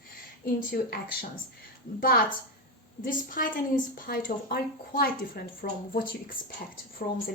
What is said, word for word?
into actions. But despite and in spite of are quite different from what you expect from the